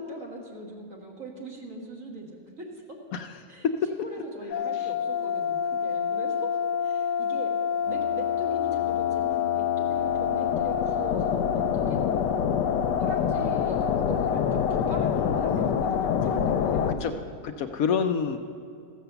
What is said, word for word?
뼈가 나 지워주고 가면 거의 부시면 수준이죠. 그래서 시골에서 저희가 할 게 없었거든요. 크게. 그래서 이게 메, 메뚜기는 잡아봤지만 메뚜기를 보내기에 구워서 메뚜기는 꼬랑지 정도를 좀 빨아먹는 그쪽 그쪽 그런